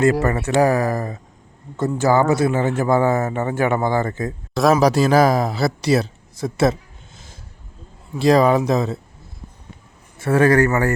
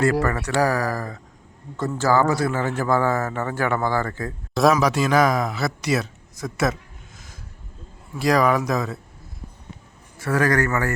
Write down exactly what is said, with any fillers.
பயணத்தில் கொஞ்சம் ஆபத்து நிறைஞ்ச தான் நிறைஞ்ச இடமா தான் இருக்குது. இதுதான் பார்த்திங்கன்னா அகத்தியர் சித்தர் இங்கேயே வாழ்ந்தவர் சிதறகிரி மலை.